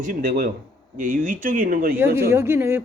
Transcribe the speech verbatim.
보시면 되고요. 이 위쪽에 있는 건 이것은 여기 여기는